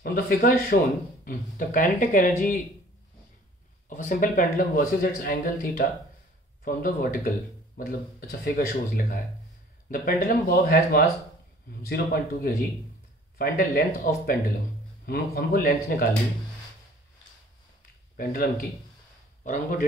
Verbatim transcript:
On the figure shown, mm. the kinetic energy of a simple pendulum versus its angle theta from the vertical. मतलब अच्छा figure shows लिखा है. The pendulum bob has mass zero point two kilograms. Find the length of pendulum. हम हमको length निकालनी pendulum की और हमको